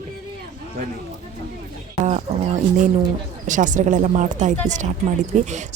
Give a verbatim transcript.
ಇನ್ನೇನು ಶಾಸ್ತ್ರಗಳೆಲ್ಲ ಮಾಡ್ತಾ ಇದ್ವಿ, ಸ್ಟಾರ್ಟ್ ಮಾಡಿದ್ವಿ.